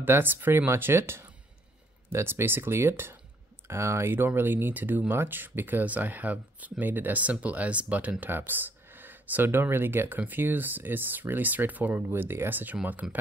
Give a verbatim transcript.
that's pretty much it. That's basically it. Uh, you don't really need to do much because I have made it as simple as button taps. So don't really get confused. It's really straightforward with the S H M one compatible.